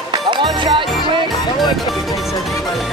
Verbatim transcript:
Come on, guys, quick! Come on!